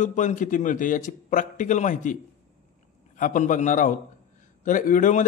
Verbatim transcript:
उत्पन्न किती मिळते याची प्रॅक्टिकल माहिती आपण बघणार आहोत। तर व्हिडिओमध्ये